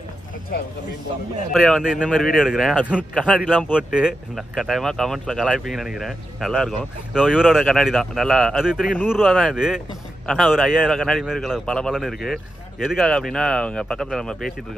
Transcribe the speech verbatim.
வந்து இந்த மாதிரி வீடியோ எடுக்கிறேன், அதுவும் கண்ணாடிலாம் போட்டு கட்டாயமாக கமெண்ட்ஸில் கலாய்ப்பீங்கன்னு நினைக்கிறேன். நல்லாயிருக்கும். இவரோட கண்ணாடி தான் நல்லா, அது திரும்பி நூறுரூவா தான் இது. ஆனால் ஒரு ஐயாயிரம் கண்ணாடி மாதிரி பல பலன்னு இருக்குது. எதுக்காக அப்படின்னா அவங்க பக்கத்தில் நம்ம பேசிகிட்டு இருக்கோம்.